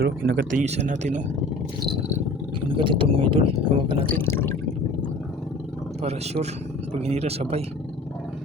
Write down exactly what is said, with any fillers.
Pero kinagat yung isa natin, oh. Kinagat ito mga idol. Hawakan natin para sure pag hinira sabay.